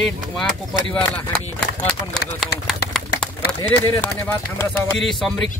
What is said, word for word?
उहाँको परिवारलाई हामी अर्पण गर्दछौँ र धेरै धेरै धन्यवाद। हाम्रो सहभागी समृक